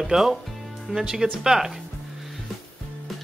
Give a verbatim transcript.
Go, and then she gets it back.